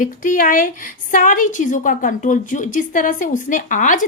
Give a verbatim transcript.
victory आए, सारी चीजों का कंट्रोल जो जिस तरह से उसने आज